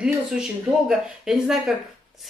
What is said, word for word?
длилось очень долго. Я не знаю, как